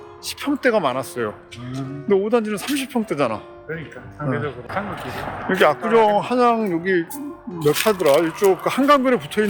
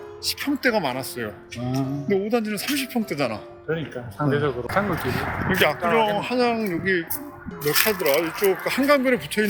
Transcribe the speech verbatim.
십 평대가 많았어요. 음. 근데 오 단지는 삼십 평대잖아. 그러니까 상대적으로 네. 여기 압구정 한양 여기 몇 타더라? 이쪽 한강변에 붙어있는